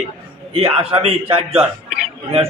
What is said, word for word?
এই আসামি চারজন